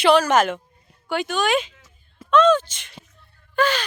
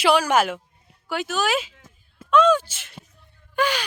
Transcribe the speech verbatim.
ভীষণ ভালো। কই তুই?